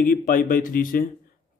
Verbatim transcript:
pi by three से